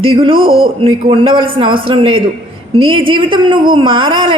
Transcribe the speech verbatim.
దిగులు నీకు ఉండవలసిన అవసరం లేదు. నీ జీవితం నువ్వు మారాలని